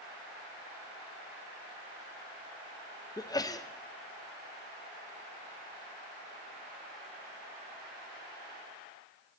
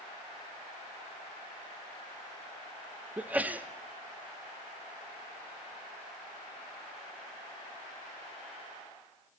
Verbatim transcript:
(no speech)